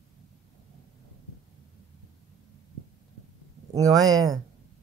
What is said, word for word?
இங்கே வாயேன்.